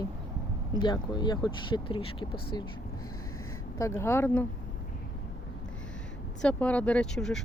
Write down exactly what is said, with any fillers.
Дякую, я хоч ще трішки посиджу. Так гарно. Ця пара, до речі, вже